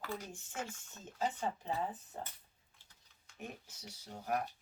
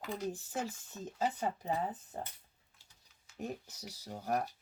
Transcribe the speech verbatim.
coller celle-ci à sa place et ce sera